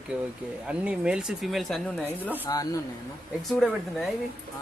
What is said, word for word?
Okay okay అన్ని males females అన్ని ఉన్నాయి ఇందులో? అన్ని ఉన్నాయి. ఎగ్స్ కూడా పెడుతున్నాయి ఇవి?